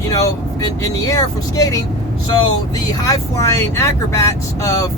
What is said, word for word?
you know, in, in the air from skating. So the high-flying acrobats of